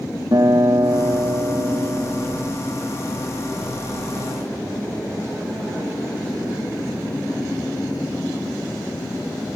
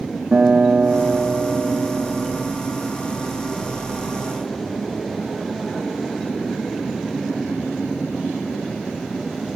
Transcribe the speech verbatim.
(no speech)